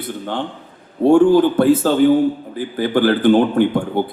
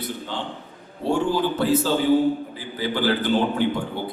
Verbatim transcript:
இருந்தால் ஒரு ஒரு பைசாவையும் அப்படியே பேப்பரில் எடுத்து நோட் பண்ணிப்பார். ஓகே,